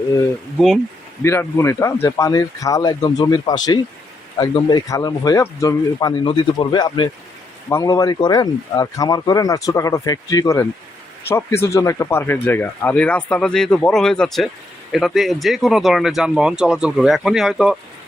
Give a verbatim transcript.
গুণ, বিরাট গুণ এটা, যে পানির খাল একদম জমির পাশেই, একদম এই খালের হয়ে জমি পানি নদীতে পড়বে। আপনি বাংলো বাড়ি করেন আর খামার করেন আর ছোটোখাটো ফ্যাক্টরি করেন, সব কিছুর জন্য একটা পারফেক্ট জায়গা। আর এই রাস্তাটা যেহেতু বড় হয়ে যাচ্ছে, এটাতে যে কোনো ধরনের যানবাহন চলাচল করবে। এখনই হয়তো